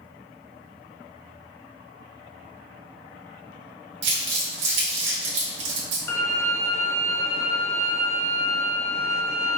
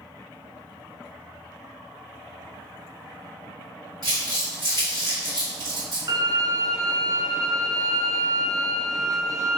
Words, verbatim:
(no speech)